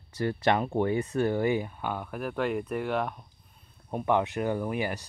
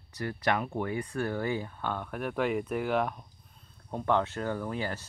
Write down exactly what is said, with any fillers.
只讲过一次而已啊。和这对于这个红宝石的龙眼石